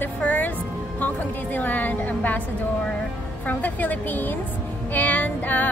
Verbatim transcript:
The first Hong Kong Disneyland ambassador from the Philippines, and uh,